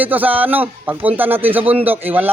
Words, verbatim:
Dito sa ano, pagpunta natin sa bundok, eh wala